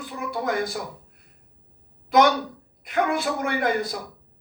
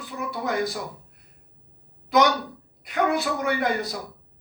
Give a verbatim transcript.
캐롯으로 통하여서 또한 캐롯으로 인하여서